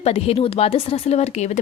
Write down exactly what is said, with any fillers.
పదిహేను ద్వాదశ రాశుల వారికి